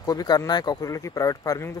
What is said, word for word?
को भी करना है कॉकरोच की प्राइवेट फार्मिंग, तो